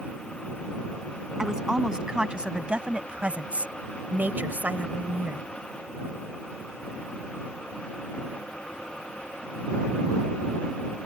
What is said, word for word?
I was almost conscious of a definite presence, nature silently near.